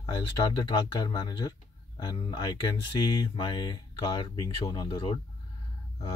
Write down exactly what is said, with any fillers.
I'll start the Track Car Manager and I can see my car being shown on the road.